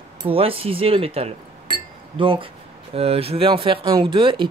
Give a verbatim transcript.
pour inciser le métal. Donc, euh, je vais en faire un ou deux et